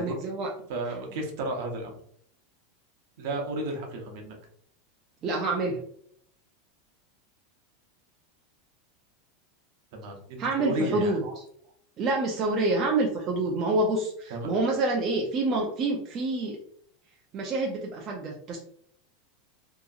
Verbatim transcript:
فكيف ترى هذا الأمر؟ لا أريد الحقيقة منك. لا هعملها. تمام. هعمل في حدود. لا مش ثورية، هعمل في حدود. ما هو بص، ما هو مثلا ايه، في في في مشاهد بتبقى فجة